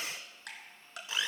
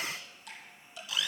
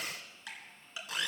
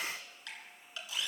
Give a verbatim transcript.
(no speech)